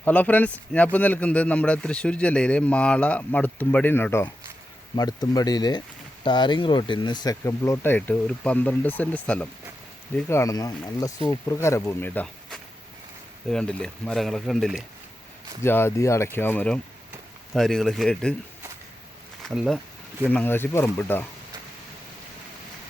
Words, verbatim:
Hello friends, ഞാൻ ഇപ്പോൾ നിൽക്കുന്നത് നമ്മുടെ തൃശ്ശൂർ ജില്ലയിലെ മാള മടുത്തുംപടിയാണ് കേട്ടോ. മടുത്തുംപടിയിൽ ടാറിങ് റോട്ടിൽ നിന്ന് സെക്കൻഡ് പ്ലോട്ടായിട്ട് ഒരു പന്ത്രണ്ട് സെൻറ്റ് സ്ഥലം. ഇത് കാണുന്ന നല്ല സൂപ്പർ കരഭൂമി കേട്ടോ. ഇത് കണ്ടില്ലേ, മരങ്ങളൊക്കെ കണ്ടില്ലേ, ജാതി അടയ്ക്കാമരം കാര്യങ്ങളൊക്കെ ആയിട്ട് നല്ല കിണ്ണങ്കാശി പറമ്പ് കേട്ടോ.